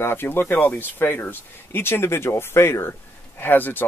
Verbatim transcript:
Now if you look at all these faders, each individual fader has its